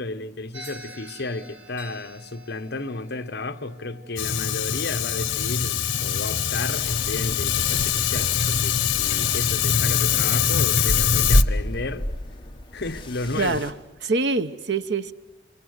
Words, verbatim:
de la inteligencia artificial que está suplantando un montón de trabajos, creo que la mayoría va a decidir o va a optar en estudiar inteligencia artificial, porque si eso te saca tu trabajo, es mejor que aprender lo nuevo. Claro, sí, sí, sí.